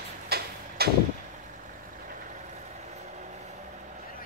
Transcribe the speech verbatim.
(no speech)